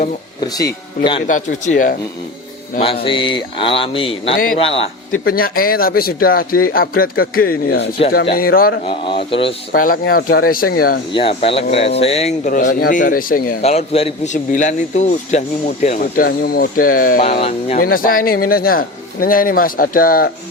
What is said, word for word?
Bersih, belum kan kita cuci ya. Mm-mm. Nah, masih alami, natural lah. Tipenya E tapi sudah di upgrade ke G ini ya. Sudah, sudah mirror. Oh, oh, terus peleknya udah racing ya. Ya, pelek oh, racing terus peleknya ini. Udah racing ya. Kalau dua ribu sembilan itu sudah new model. Sudah Mas. New model. Palangnya. Minusnya apa? Ini, minusnya. Minusnya ini Mas, ada